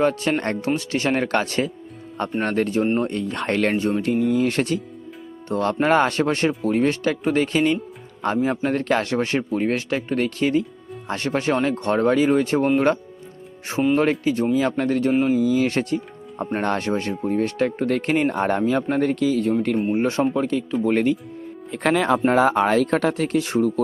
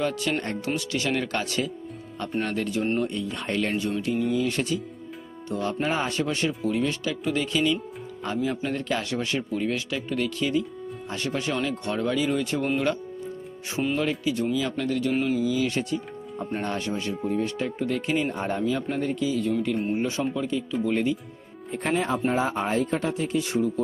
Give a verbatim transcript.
পাচ্ছেন একদম স্টেশনের কাছে আপনাদের জন্য এই হাইল্যান্ড জমিটি নিয়ে এসেছি। তো আপনারা আশেপাশের পরিবেশটা একটু দেখে নিন। আমি আপনাদেরকে আশেপাশের পরিবেশটা একটু দেখিয়ে দিই। আশেপাশে অনেক ঘরবাড়ি রয়েছে বন্ধুরা। সুন্দর একটি জমি আপনাদের জন্য নিয়ে এসেছি। আপনারা আশেপাশের পরিবেশটা একটু দেখে নিন। আর আমি আপনাদেরকে এই জমিটির মূল্য সম্পর্কে একটু বলে দিই। এখানে আপনারা আড়াই কাঠা থেকে শুরু করে